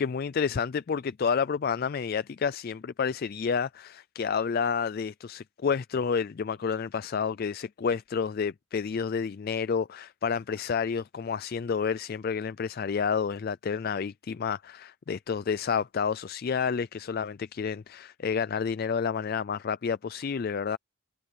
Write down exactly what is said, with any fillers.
que muy interesante porque toda la propaganda mediática siempre parecería que habla de estos secuestros. el- Yo me acuerdo en el pasado que de secuestros, de pedidos de dinero para empresarios, como haciendo ver siempre que el empresariado es la eterna víctima de estos desadaptados sociales que solamente quieren eh, ganar dinero de la manera más rápida posible, ¿verdad?